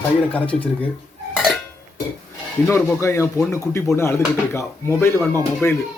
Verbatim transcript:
தயிரை கரைச்சி வச்சிருக்கு. இன்னொரு பக்கம் என் பொண்ணு குட்டி பொண்ணு அழுதுகிட்டு இருக்கா. மொபைல் வேணுமா மொபைல்